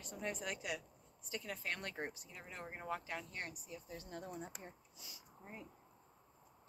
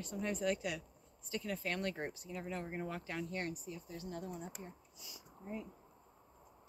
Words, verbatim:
Sometimes they like to stick in a family group, so you never know. We're going to walk down here and see if there's another one up here. All right.